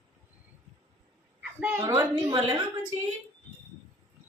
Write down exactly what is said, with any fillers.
રોજ ની મળે હા પછી